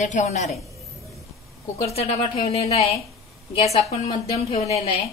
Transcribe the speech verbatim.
ठेवणार आहे. कुकरचा डबा ठेवलेला आहे. गॅस आपण मध्यम ठेवलेला आहे.